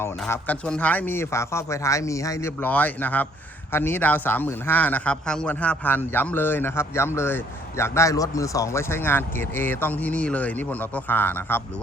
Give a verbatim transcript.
นะครับกันชนท้ายมีฝาครอบไฟท้ายมีให้เรียบร้อยนะครับคันนี้ดาว สามหมื่นห้าพัน นะครับค่างวด ห้าพัน ย้ำเลยนะครับย้ำเลยอยากได้รถมือสองไว้ใช้งานเกรด เอ ต้องที่นี่เลยนิพนธ์ออโต้คาร์นะครับหรือ